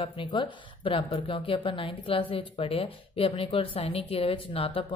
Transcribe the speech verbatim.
अपने को बराबर, क्योंकि आप नाइन्थ क्लास पढ़िया भी अपने को रसायनिक किरिया ना तो